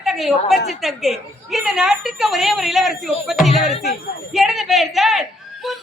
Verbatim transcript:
ஒப்பற்ற தங்கை. இந்த நாட்டுக்கு ஒரே ஒரு இளவரசி, ஒப்பற்ற இளவரசி. எனது பெயர் தான்